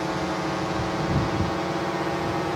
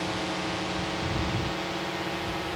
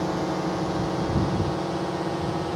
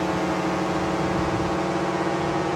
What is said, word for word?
(no speech)